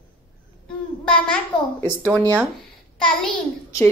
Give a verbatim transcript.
Bamako, Estonia, Tallinn, Chile.